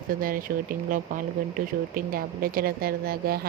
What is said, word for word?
షూటింగ్లో పాల్గొంటూ షూటింగ్ యాప్లో చాలా సరదాగా